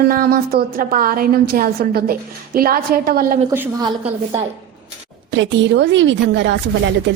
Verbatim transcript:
నామ స్తోత్ర పారాయణం చేయాల్సి ఉంటుంది. ఇలా చేయటం వల్ల మీకు శుభాలు కలుగుతాయి. ప్రతిరోజు ఈ విధంగా రాశి ఫలాలు